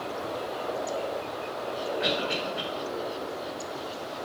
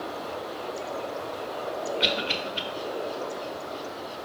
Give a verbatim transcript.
(no speech)